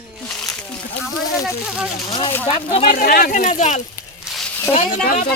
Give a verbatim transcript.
আমার